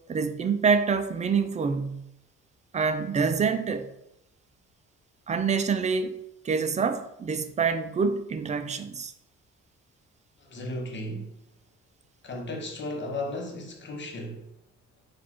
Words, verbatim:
That is impact of meaningful and doesn't unnationally cases of despite good interactions. Absolutely. Contextual awareness is crucial.